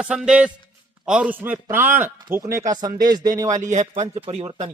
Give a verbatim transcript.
संदेश और उसमें प्राण फूंकने का संदेश देने वाली है पंच परिवर्तन